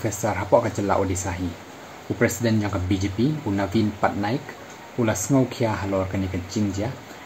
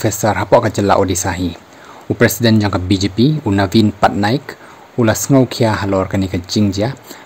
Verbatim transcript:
Profesor hapo ka jala odisahi u president yang ka B J P u Navin Patnaik u la sngo khia halor kani ka jingja